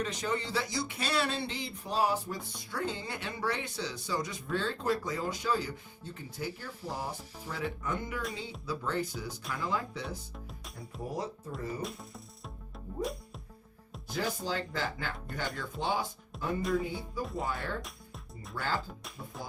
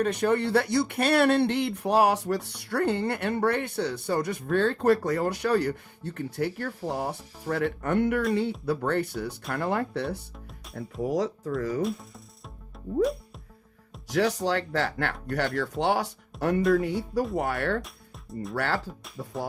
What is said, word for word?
to show you that you can indeed floss with string and braces. So just very quickly, I want to show you. You can take your floss, thread it underneath the braces, kind of like this, and pull it through, whoop, just like that. Now, you have your floss underneath the wire, and wrap the floss